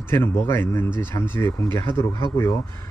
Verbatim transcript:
밑에는 뭐가 있는지 잠시 후에 공개하도록 하고요.